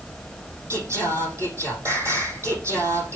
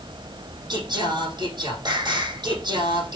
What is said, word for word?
Good job, good job, good job.